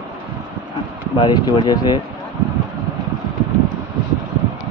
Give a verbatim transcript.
बारिश की वजह से